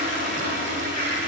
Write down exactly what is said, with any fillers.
(no speech)